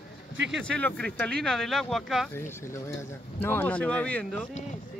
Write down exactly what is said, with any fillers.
Fíjense lo cristalina del agua acá. Sí, se lo ve allá. No, ¿Cómo no se va ve. viendo? Sí, sí.